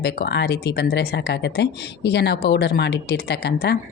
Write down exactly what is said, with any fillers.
ಬೇಕು ಆ ರೀತಿ ಬಂದರೆ ಸಾಕಾಗುತ್ತೆ. ಈಗ ನಾವು ಪೌಡರ್ ಮಾಡಿಟ್ಟಿರ್ತಕ್ಕಂಥ